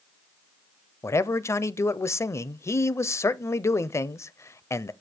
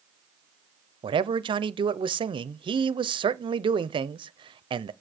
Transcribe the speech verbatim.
Whatever Johnny Dooit was singing, he was certainly doing things, and the